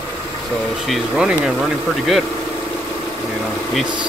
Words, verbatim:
So she's running and running pretty good. You know, he's